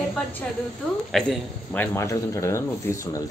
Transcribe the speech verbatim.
Paper చదువుతూ అయితే మా ఆయన మాట్లాడుతుంటాడు కదా, నువ్వు తీస్తుండాలి.